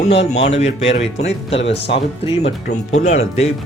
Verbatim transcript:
முன்னாள் மாணவியர் பேரவை துணைத் தலைவர் சாவித்ரி மற்றும் பொருளாளர் தேவ்